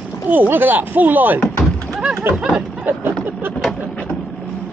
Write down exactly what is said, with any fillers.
Oh, look at that, full line.